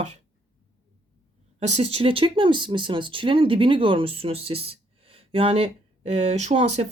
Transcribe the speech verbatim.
Ha, siz çile çekmemiş misiniz? Çilenin dibini görmüşsünüz siz. Yani e, şu an